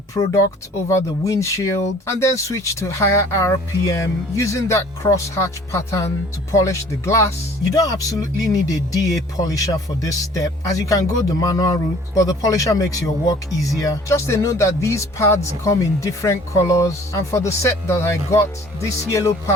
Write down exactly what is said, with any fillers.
product over the windshield, and then switch to higher R P M using that crosshatch pattern to polish the glass. You don't absolutely need a D A polisher for this step, as you can go the manual route, but the polisher makes your work easier. Just a note that these pads come in different colors, and for the set that I got, this yellow pad